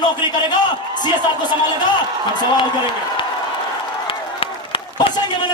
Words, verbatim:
नौकरी करेगा, सीएसआर को संभालेगा, हम सवाल करेंगे।